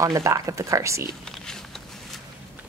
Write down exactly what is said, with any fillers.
on the back of the car seat.